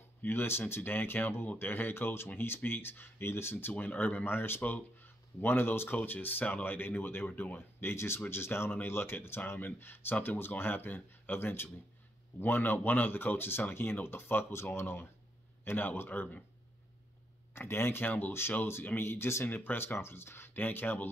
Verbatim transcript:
You listen to Dan Campbell, their head coach, when he speaks, and you listen to when Urban Meyer spoke, one of those coaches sounded like they knew what they were doing. They just were just down on their luck at the time, and something was going to happen eventually. One, uh, one of the coaches sounded like he didn't know what the fuck was going on, and that was Urban. Dan Campbell shows, I mean, just in the press conference, Dan Campbell